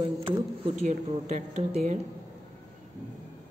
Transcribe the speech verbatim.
Going to put your protector there.